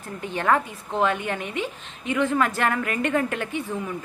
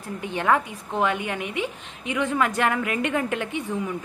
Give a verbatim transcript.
ఎలా తీసుకోవాలి అనేది ఈ రోజు మధ్యాహ్నం రెండు గంటలకి జూమ్ ఉంటుంది.